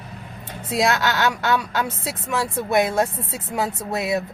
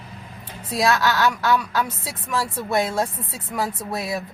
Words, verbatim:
See, I, I, I'm I'm I'm six months away, less than six months away of